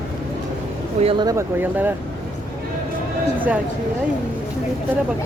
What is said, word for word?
Oyalara bak, oyalara. Güzel şey. Ay, şu retlere bak.